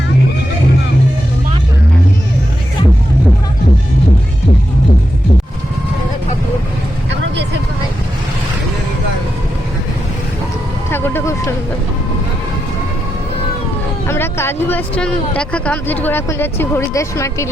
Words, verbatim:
ঠাকুরটা খুব সুন্দর। আমরা কাঁধি বাস স্ট্যান্ড দেখা কমপ্লিট করে এখন যাচ্ছি হরিদাস মাটির